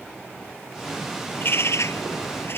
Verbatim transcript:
(no speech)